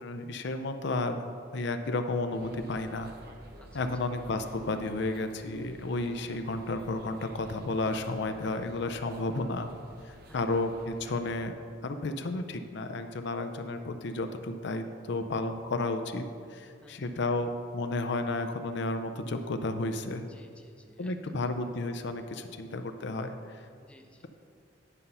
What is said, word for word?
ইসের মতো আর ওই একই রকম অনুভূতি পাই না। এখন অনেক বাস্তববাদী হয়ে গেছি। ওই সেই ঘন্টার পর ঘন্টা কথা বলা, সময় দেওয়া এগুলো সম্ভবও না। কারো পেছনে, কারো পেছনে ঠিক না। একজন আরেকজনের প্রতি যতটুক দায়িত্ব পালন করা উচিত, সেটাও মনে হয় না এখনো নেওয়ার মতো যোগ্যতা হইছে। জি, জি, জি। তবে একটু একদম। ভার বুদ্ধি হইছে, অনেক কিছু চিন্তা করতে হয়। জি, জি।